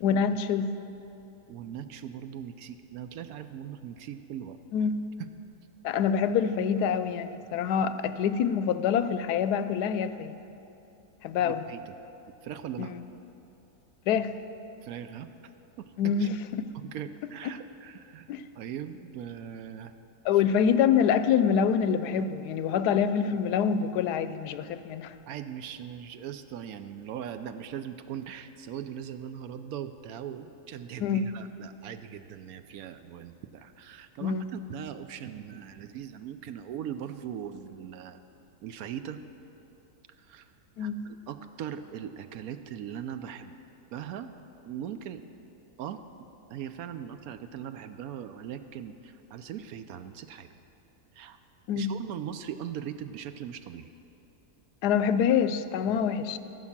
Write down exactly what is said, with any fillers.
وناتشوز. والناتشو برضو مكسيكي، ده طلعت عارف المطبخ المكسيكي كله بقى. مم. لا انا بحب الفاهيتا قوي، يعني الصراحه اكلتي المفضله في الحياه بقى كلها هي الفاهيتا، بحبها ايه قوي. الفايته؟ فراخ ولا لحمه؟ مم. فراخ. فراخ ها. مم. اوكي. طيب آه، والفاهيتا من الاكل الملون اللي بحبه، يعني بحط عليها فلفل ملون باكلها عادي، مش بخاف منها. عادي، مش مش قصة يعني اللي هو لا، مش لازم تكون سواد ونازل منها رده وبتاع عشان تحبيها، لا مم. لا، عادي جدا ان هي فيها الوان بتاع. طبعا عامة مم. ده اوبشن لذيذ. انا ممكن اقول برضو ال- الفاهيتا من مم. اكتر الاكلات اللي انا بحبها. ممكن اه هي فعلا من اكتر الاكلات اللي انا بحبها، ولكن على سبيل الفاهيتا انا نسيت حاجه. الشاورما مم. المصري اندر ريتد بشكل مش طبيعي. انا ما بحبهاش، طعمها وحش.